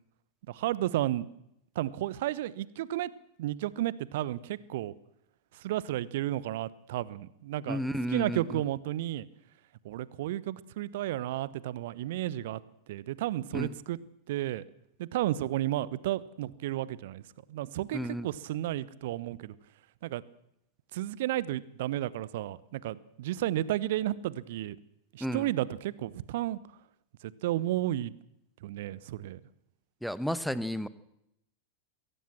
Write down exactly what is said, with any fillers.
ハルトさん多分こ最初いっきょくめにきょくめって多分結構スラスラいけるのかな。多分なんか好きな曲をもとに俺こういう曲作りたいよなって多分まあイメージがあって、で多分それ作って、うん、で多分そこにまあ歌乗っけるわけじゃないですか。だからそこ結構すんなりいくとは思うけど、なんか続けないとダメだからさ、なんか実際ネタ切れになった時一人だと結構負担絶対重いよね、それ。いやまさに今